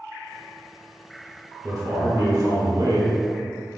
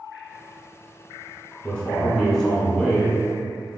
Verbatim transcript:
The farm lives on the way.